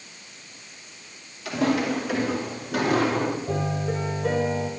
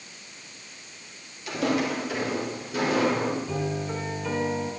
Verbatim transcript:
(no speech)